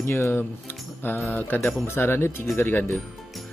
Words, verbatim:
punya uh, kadar pembesaran dia tiga kali ganda.